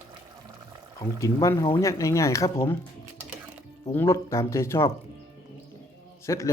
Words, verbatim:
ของกินบ้านเฮาเนี่ยง่ายๆครับผมปรุงรสตามใจชอบเสร็จแล้ว